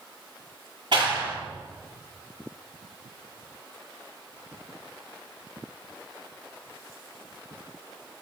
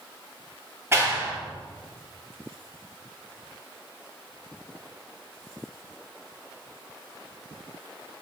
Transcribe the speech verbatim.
(no speech)